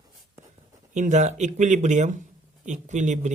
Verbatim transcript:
in the equilibrium equilibrium